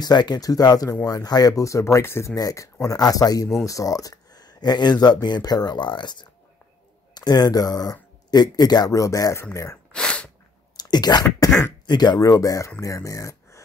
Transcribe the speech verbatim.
second, two thousand one, Hayabusa breaks his neck on an Acai moonsault and ends up being paralyzed. And uh, it, it got real bad from there. It got, it got real bad from there, man.